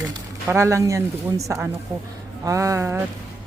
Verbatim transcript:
Para lang yan doon sa ano ko. At